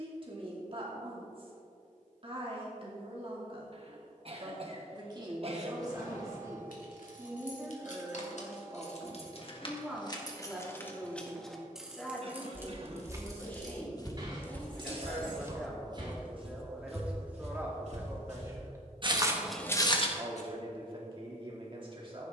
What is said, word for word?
Speak to me but once. I am no longer. But the king was so sound asleep, he neither heard nor spoke. He promised to left the room, sadly thinking he was ashamed. I don't throw it off. I hope that. Oh, really defend Katie even against herself?